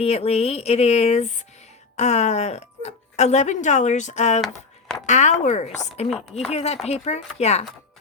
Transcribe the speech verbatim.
immediately. It is uh, eleven dollars of hours. I mean, you hear that paper? Yeah.